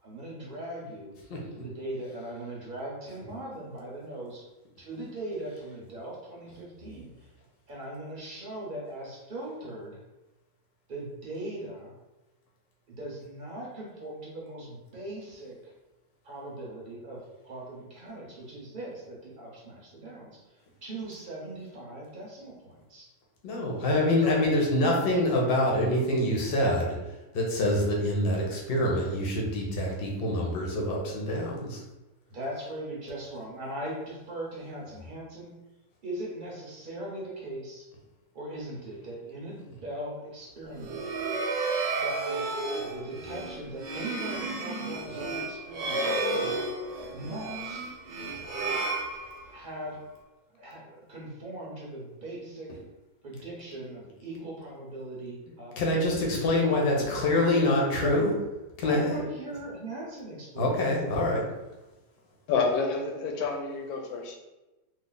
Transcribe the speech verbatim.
I'm going to drag you to the data, and I'm going to drag Tim Modlin by the nose to the data from the Delft twenty fifteen, and I'm going to show that as filtered, the data does not conform to the most basic probability of quantum mechanics, which is this, that the ups match the downs, to seventy-five decimal points. No, I mean, I mean, there's nothing about anything you said that says that in that experiment you should detect equal numbers of ups and downs. That's where you're just wrong. And I defer to Hansen. Hansen, is it necessarily the case, or isn't it, that in a Bell experiment, that the detection that anywhere in the experiment must have, have conform to the basic prediction of equal probability of... Can I just explain why that's clearly not true? Can I? I hear Hansen explain. Okay, all right. Uh, John, you go first.